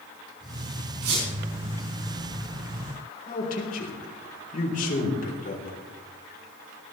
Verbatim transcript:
Our teaching, you too picked up.